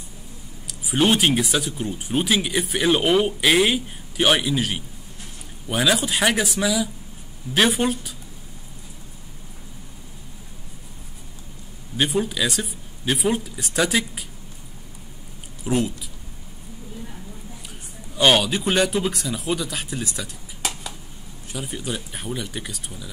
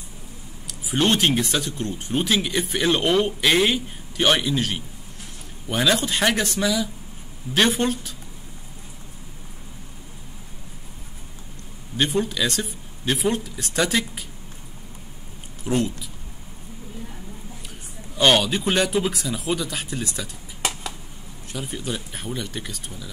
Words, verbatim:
فلوتنج ستاتيك روت، فلوتنج اف ال او اي تي اي ان جي. وهناخد حاجه اسمها ديفولت ديفولت اسف ديفولت ستاتيك روت. اه دي كلها توبكس هناخدها تحت الاستاتيك. مش عارف يقدر يحولها لتكست ولا لا.